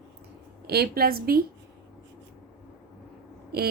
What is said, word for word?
a plus b, a